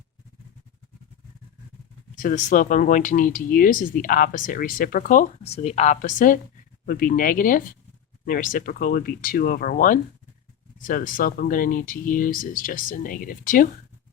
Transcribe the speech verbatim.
So the slope I'm going to need to use is the opposite reciprocal. So the opposite would be negative, and the reciprocal would be two over one. So the slope I'm going to need to use is just a negative two.